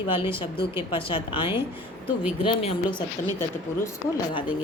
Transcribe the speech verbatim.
वाले शब्दों के पश्चात आए तो विग्रह में हम लोग सप्तमी तत्पुरुष को लगा देंगे।